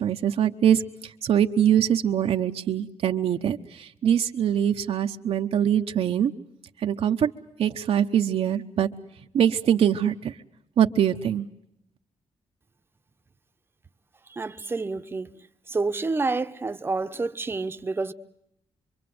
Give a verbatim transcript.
choices like this, so it uses more energy than needed. This leaves us mentally drained, and comfort makes life easier but makes thinking harder. What do you think? Absolutely. Social life has also changed because